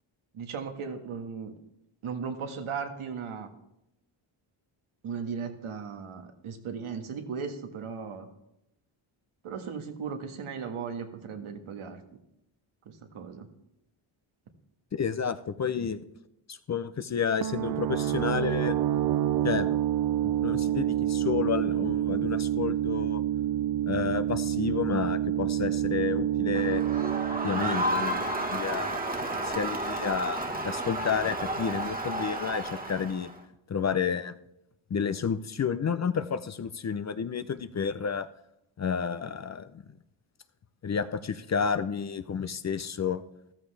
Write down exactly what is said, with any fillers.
Diciamo che non, non- non posso darti una, una diretta esperienza di questo, però, però sono sicuro che se ne hai la voglia potrebbe ripagarti questa cosa. Sì, esatto, poi suppongo che sia, essendo un professionale, cioè, non si dedichi solo al- ad un ascolto eh, passivo, ma che possa essere utile effettivamente, sia, sia lì a- ad ascoltare, a capire il mio problema e cercare di trovare delle soluzioni, non, non per forza soluzioni, ma dei metodi per eh, riappacificarmi con me stesso